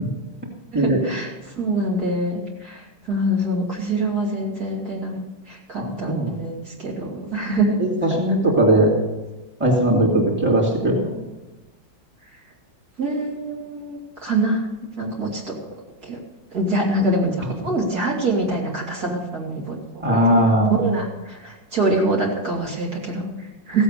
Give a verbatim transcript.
そうなんで、あの、そのクジラは全然出なかったんうん。ですけど。え、刺身とかでアイスランド行った時は出してくれる？うーん、かな。なんかもうちょっと、けどじゃ、なんかでも、じゃほとんどジャーキーみたいな硬さだったのに覚えてて、どんあな調理法だったか忘れたけど。